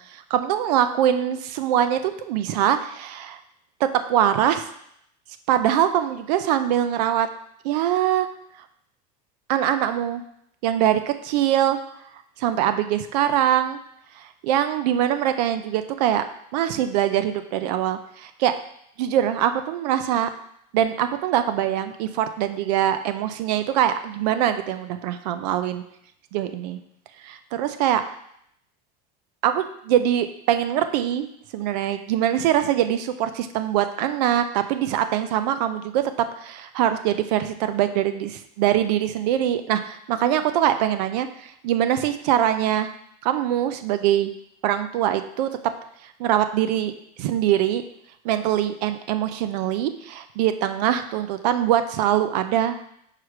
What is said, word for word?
Kamu tuh ngelakuin semuanya itu tuh bisa tetap waras, padahal kamu juga sambil ngerawat ya anak-anakmu yang dari kecil sampai A B G sekarang, yang dimana mereka yang juga tuh kayak masih belajar hidup dari awal. Kayak jujur aku tuh merasa, dan aku tuh gak kebayang effort dan juga emosinya itu kayak gimana gitu yang udah pernah kamu laluin sejauh ini. Terus kayak aku jadi pengen ngerti sebenarnya gimana sih rasa jadi support system buat anak, tapi di saat yang sama kamu juga tetap harus jadi versi terbaik dari dari diri sendiri. Nah makanya aku tuh kayak pengen nanya, gimana sih caranya kamu sebagai orang tua itu tetap ngerawat diri sendiri mentally and emotionally di tengah tuntutan buat selalu ada